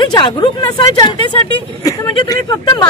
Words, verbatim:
जागरूक नसाल जनतेसाठी तर म्हणजे तुम्ही फक्त